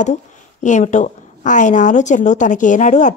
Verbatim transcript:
కాదు ఏమిటో ఆయన ఆలోచనలు తనకేనాడు